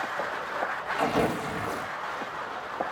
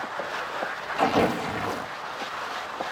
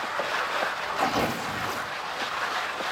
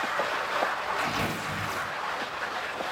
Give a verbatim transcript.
(no speech)